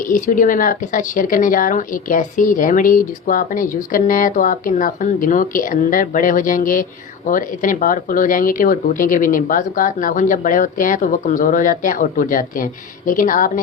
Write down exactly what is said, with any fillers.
इस वीडियो में मैं आपके साथ शेयर करने जा रहा हूँ एक ऐसी रेमेडी जिसको आपने यूज़ करना है तो आपके नाखून दिनों के अंदर बड़े हो जाएंगे और इतने पावरफुल हो जाएंगे कि वो टूटेंगे भी नहीं। बाज़ औक़ात नाखून जब बड़े होते हैं तो वो कमज़ोर हो जाते हैं और टूट जाते हैं, लेकिन आपने